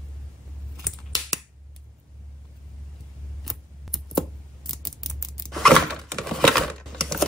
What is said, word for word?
(no speech)